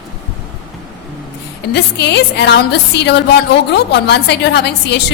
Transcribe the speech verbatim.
In this case, around this C double bond O group, on one side you are having C H three